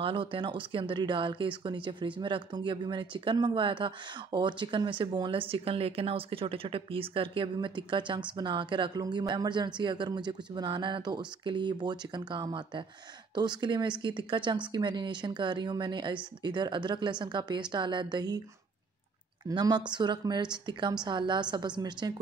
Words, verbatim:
दाल होते हैं ना उसके अंदर ही डाल के इसको नीचे फ्रिज में रख दूँगी। अभी मैंने चिकन मंगवाया था और चिकन में से बोनलेस चिकन लेके ना उसके छोटे छोटे पीस करके अभी मैं तिक्का चंक्स बना के रख लूँगी। एमरजेंसी अगर मुझे कुछ बनाना है ना तो उसके लिए बहुत चिकन काम आता है, तो उसके लिए मैं इसकी तिक्का चंक्स की मैरिनेशन कर रही हूँ। मैंने इस इधर अदरक लहसुन का पेस्ट डाला है, दही, नमक, सुरख मिर्च, तिक्का मसाला, सब्ज़ मिर्चें